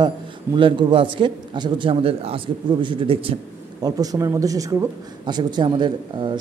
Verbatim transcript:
মূল্যায়ন করব আজকে। আশা করছি আমাদের আজকে পুরো বিষয়টি দেখছেন, অল্প সময়ের মধ্যে শেষ করব। আশা করছি আমাদের